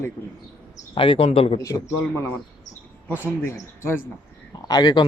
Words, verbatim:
আগে কোন দল করতো? দল মানে আমার পছন্দ হয়, চয়েস না। আগে কোন